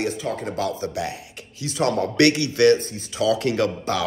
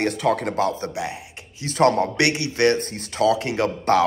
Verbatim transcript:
is talking about the bag. He's talking about big events. He's talking about